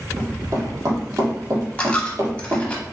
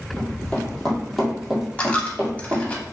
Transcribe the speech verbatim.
(no speech)